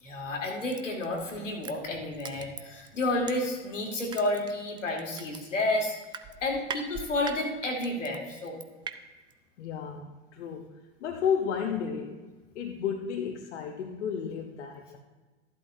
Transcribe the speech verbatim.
Yeah, and they cannot freely walk anywhere. They always need security, privacy is less, and people follow them everywhere. So, Yeah, true. But for one day, it would be exciting to live that.